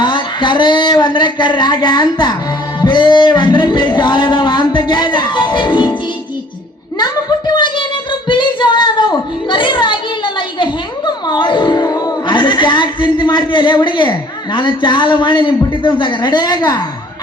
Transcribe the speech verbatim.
ಕರೆ ಅಂದ್ರೆ ಕರೆ ರಾಗ ಅಂತ, ಬಿಳಿ ಅಂದ್ರೆ ಬಿಳಿ ಜೋಳ ಅದಾವ ಅಂತ ಕೇಳ. ನಮ್ಮ ಪುಟ್ಟಿ ಒಳಗೆ ಏನಾದ್ರು ಬಿಳಿ ಜೋಳ ಅದಾವು, ಕರೆ ರಾಗಿ ಇಲ್ಲಲ್ಲ, ಈಗ ಹೆಂಗ ಮಾಡು? ಅದಕ್ಕೆ ಯಾಕೆ ಚಿಂತೆ ಮಾಡ್ತೀಯಲ್ಲ ಹುಡುಗಿ? ನಾನು ಚಾಲು ಮಾಡಿ ನಿಮ್ ಪುಟ್ಟಿ ತುಂಬ್ಸಾಕ ರೆಡಿ ಆಗ.